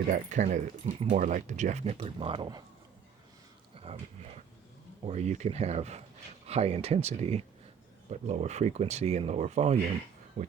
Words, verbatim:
that kind of more like the Jeff Nippard model. Um, or you can have high intensity but lower frequency and lower volume, which